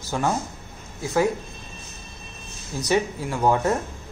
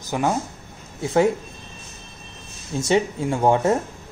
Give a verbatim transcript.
So now if I insert in the water,